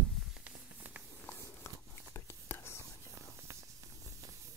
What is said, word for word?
Petite tasse, on va dire.